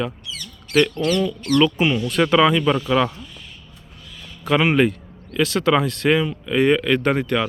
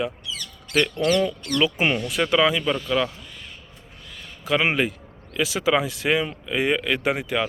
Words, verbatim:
ਤੇ ਉਹ ਲੁੱਕ ਨੂੰ ਉਸੇ ਤਰ੍ਹਾਂ ਹੀ ਬਰਕਰਾਰ ਕਰਨ ਲਈ ਇਸੇ ਤਰ੍ਹਾਂ ਹੀ ਸੇਮ ਇਹ ਇੱਦਾਂ ਦੀ ਤਿਆਰ